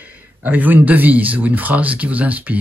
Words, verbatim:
Avez-vous une devise ou une phrase qui vous inspire ?